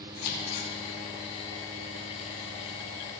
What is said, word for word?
(no speech)